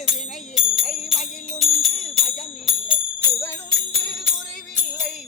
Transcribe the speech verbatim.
வினையில்லை மயிலுண்டு பயமில்லை புகழுண்டு குறைவில்லை